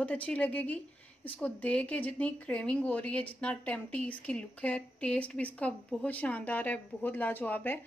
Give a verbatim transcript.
बहुत अच्छी लगेगी। इसको देख के जितनी क्रेविंग हो रही है, जितना टेम्प्टी इसकी लुक है, टेस्ट भी इसका बहुत शानदार है, बहुत लाजवाब है।